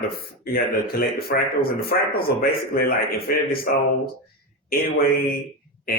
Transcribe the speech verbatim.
the, you have to collect the fractals, and the fractals are basically like infinity stones. Anyway,